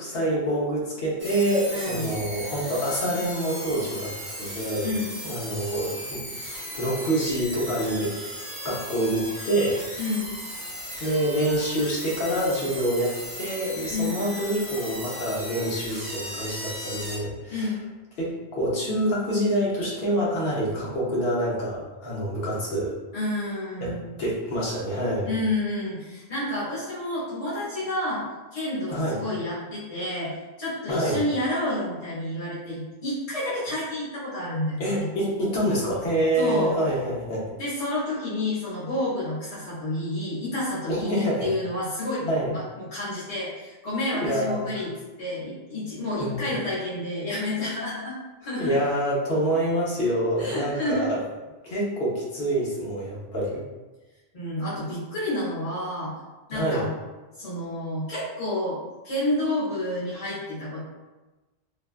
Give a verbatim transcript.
臭い防具つけて、うん、その本当朝練の当時なんですけど、うん、あのろくじとかに学校に行って、うん、で練習してから授業をやって、その後にこうまた練習っていう感じだったので、うん、結構中学時代としてはかなり過酷ななんかあの部活やってましたね。はい。うん、なんか私も友達が剣道すごいやってて、ちょっと一緒にやろうよみたいに言われて、一回だけ体験行ったことあるんだよね。え、い行ったんですか？へえ。そう。はいはいはい。で、その時にその防具の臭さといい、痛さといいっていうのはすごい、はい、ま、もう感じて、ごめん、私も無理っつって、いもう一回の体験でやめた。いやー、と思いますよ。なんか、結構きついですもん、やっぱり。うん、あとびっくりなのは、なんか、はい。その、結構、剣道部に入ってた子